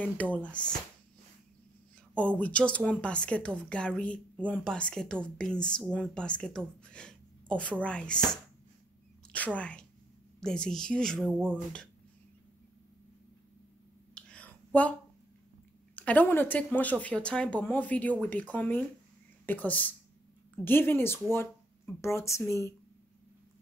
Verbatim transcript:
ten dollars. Or with just one basket of gari, one basket of beans, one basket of, of rice. Try. There's a huge reward. Well, I don't want to take much of your time, but more video will be coming because giving is what brought me